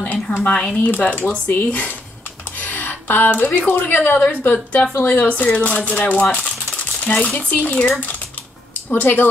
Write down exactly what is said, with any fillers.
and Hermione, but we'll see. um, it'd be cool to get the others, but definitely those three are the ones that I want. Now you can see here, we'll take a look.